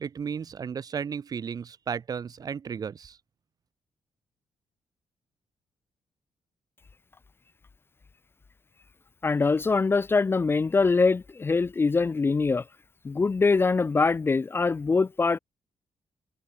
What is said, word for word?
It means understanding feelings, patterns, and triggers. And also understand the mental health, health isn't linear. Good days and bad days are both part